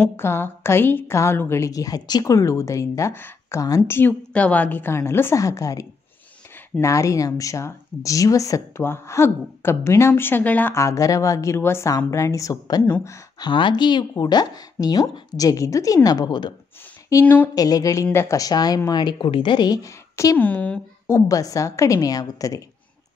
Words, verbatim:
ಮುಖ ಕೈ ಕಾಲುಗಳಿಗೆ ಹಚ್ಚಿಕೊಳ್ಳುವುದರಿಂದ ಕಾಂತಿಯುಕ್ತವಾಗಿ ಕಾಣಲು ಸಹಕಾರಿ. ನಾರಿನಾಂಶ, ಜೀವಸತ್ವ ಹಾಗೂ ಕಬ್ಬಿಣಾಂಶಗಳ ಆಗರವಾಗಿರುವ ಸಾಂಬ್ರಾಣಿ ಸೊಪ್ಪನ್ನು ಹಾಗೆಯೂ ಕೂಡ ನೀವು ಜಗಿದು ತಿನ್ನಬಹುದು. ಇನ್ನು ಎಲೆಗಳಿಂದ ಕಷಾಯ ಮಾಡಿ ಕುಡಿದರೆ ಕೆಮ್ಮು, ಉಬ್ಬಸ ಕಡಿಮೆಯಾಗುತ್ತದೆ.